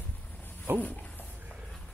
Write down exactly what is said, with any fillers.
Oh.